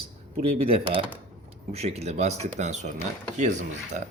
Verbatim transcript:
Buraya bir defa bu şekilde bastıktan sonra cihazımızda